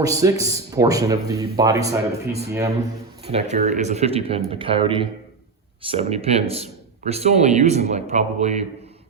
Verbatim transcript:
six portion of the body side of the P C M connector is a fifty pin, the Coyote seventy pins. We're still only using like probably